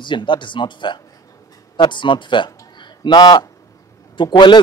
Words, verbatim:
That is not fair. That's not fair. Na tukueleze